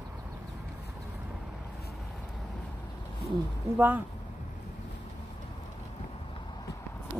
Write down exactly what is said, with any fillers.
嗯，你吧。